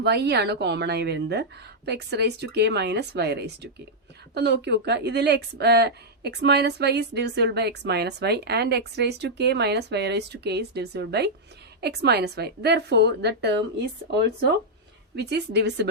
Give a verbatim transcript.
Y ആണ് common ആയി വരുന്നത്. അപ്പോൾ X raise to K minus Y raise to K. അപ്പോൾ നോക്കി നോക്കുക, ഇതിൽ X X minus Y is divisible by X minus Y and X raise to K minus Y raise to K is divisible by X minus Y. Therefore, the term is also which is divisible